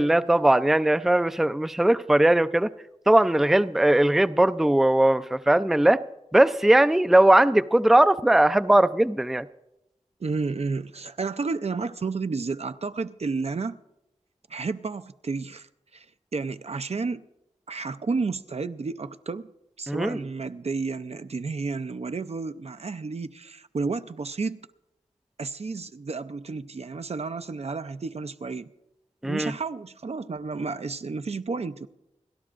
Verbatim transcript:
لا طبعا، يعني فاهم، مش هن- مش هنكفر يعني وكده. طبعا الغيب الغيب برضو هو في في علم الله، بس يعني لو عندي القدرة اعرف، لا احب اعرف جدا يعني. امم انا اعتقد انا معاك في النقطه دي بالذات. اعتقد ان انا هحب اعرف التاريخ، يعني عشان هكون مستعد ليه اكتر، سواء مهم. ماديا دينيا whatever مع اهلي. ولو وقت بسيط اسيز ذا opportunity. يعني مثلا لو انا مثلا العالم هينتهي كمان اسبوعين، مش مهم. هحوش خلاص، ما, ما, ما, ما فيش بوينت.